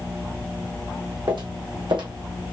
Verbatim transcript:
(no speech)